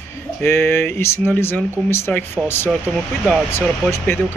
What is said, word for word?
é, e sinalizando como strike false. A senhora toma cuidado, a senhora pode perder o